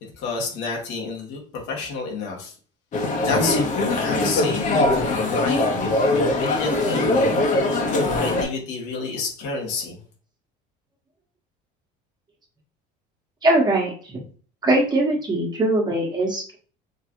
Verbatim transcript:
It costs nothing and look professional enough. That simple act saved me from applying before immediately. Creativity really is currency. You're right. Creativity truly is